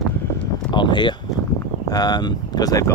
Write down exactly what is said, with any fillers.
on here, because um, they've got